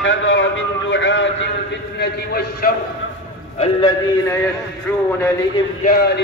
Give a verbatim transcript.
حذر من دعاة الفتنة والشر الذين يسعون لإبدال